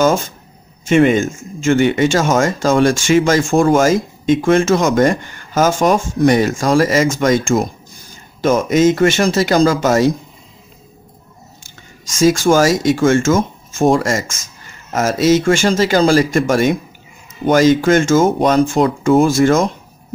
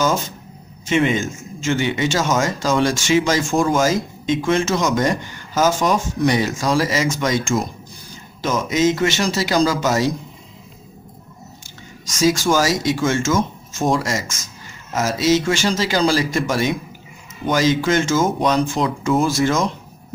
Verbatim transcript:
Of female. যদি এটা হয় তাহলে three by four Y equal to হবে হাফ অফ মেল, তাহলে এক্স বাই টু। তো এই ইকুয়েশন থেকে আমরা পাই six Y equal to four x. আর এই ইকুয়েশন থেকে আমরা লিখতে পারি Y equal to one four two zero